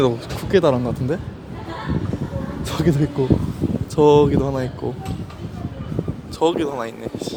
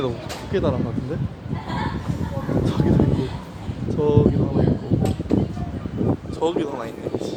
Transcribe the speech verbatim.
너무 크게 달한 것 같은데? 저기도 있고 저기도 하나 있고 저기도 하나 있네.